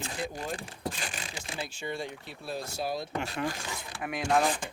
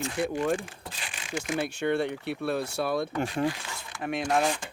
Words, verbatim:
hit wood just to make sure that your cupola is solid. Mm-hmm. I mean, I don't